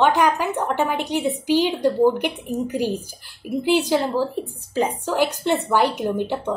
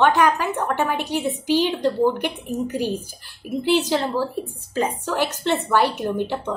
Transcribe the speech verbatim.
what happens? Automatically the speed of the boat gets increased. Increased it's plus. So x plus y kilometer per